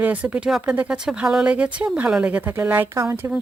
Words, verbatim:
রেসিপিটিও আপনাদের কাছে ভালো লেগেছে, ভালো লেগে থাকলে লাইক, কমেন্ট এবং